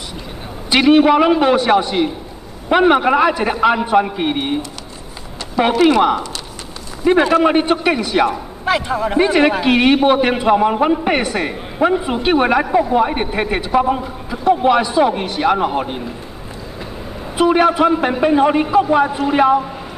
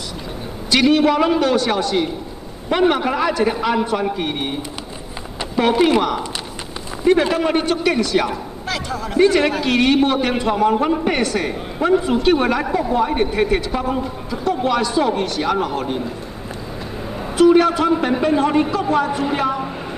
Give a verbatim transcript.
一年外拢无消息，阮嘛敢若爱一个安全距离。部长啊，你袂感觉你足见笑？你一个距离无定带嘛，阮百姓，阮自己话来国外一直摕摕一寡讲国外的数据是安怎互恁？资料传遍遍，互你国外的资料。